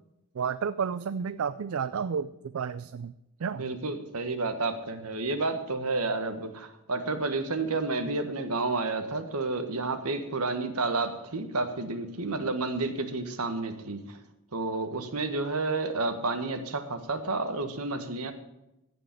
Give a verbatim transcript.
Water pollution भी काफी ज्यादा हो चुका है इस समय, क्या? बिल्कुल सही बात आप कह रहे हो, ये बात तो है यार। अब वाटर पोल्यूशन क्या, मैं भी अपने गांव आया था तो यहाँ पे एक पुरानी तालाब थी, काफी दिन की, मतलब मंदिर के ठीक सामने थी। तो उसमें जो है अ, पानी अच्छा खासा था और उसमें मछलियां